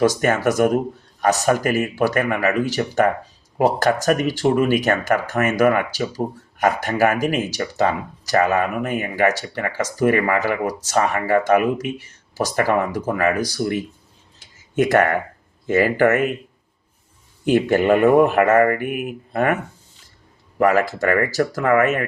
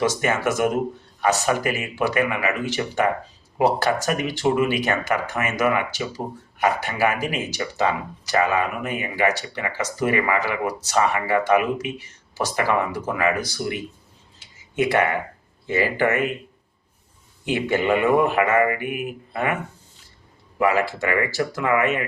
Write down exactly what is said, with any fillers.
వస్తే అంత చదువు అస్సలు తెలియకపోతే నన్ను అడుగు చెప్తా, ఒక్క చదివి చూడు, నీకు ఎంత అర్థమైందో నాకు చెప్పు, అర్థం కాంది నేను చెప్తాను. చాలా అనునయంగా చెప్పిన కస్తూరి మాటలకు ఉత్సాహంగా తలూపి పుస్తకం అందుకున్నాడు సూరి. ఇక ఏంటోయ్ ఈ పిల్లలు హడావిడి, వాళ్ళకి ప్రైవేట్ చెప్తున్నావా?